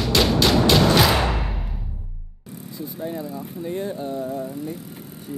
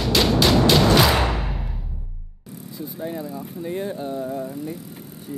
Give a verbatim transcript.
សួស្តីអ្នកទាំងអស់គ្នាអឺនេះជា